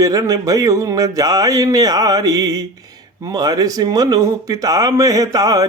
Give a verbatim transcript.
Run भयु न जाय निहारी, महर्षि मनु पिता महतारी।